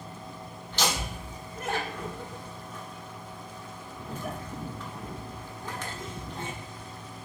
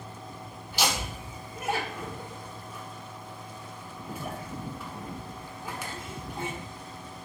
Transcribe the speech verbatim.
(no speech)